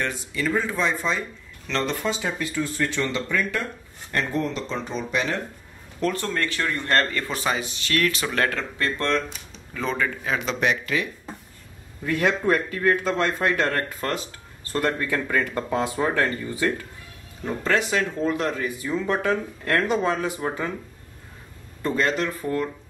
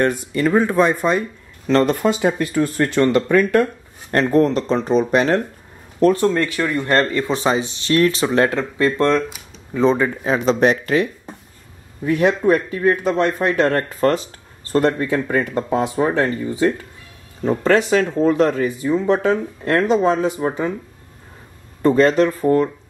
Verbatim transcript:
There's inbuilt Wi-Fi. Now the first step is to switch on the printer and go on the control panel. Also make sure you have A four size sheets or letter paper loaded at the back tray. We have to activate the Wi-Fi direct first so that we can print the password and use it. Now press and hold the resume button and the wireless button together for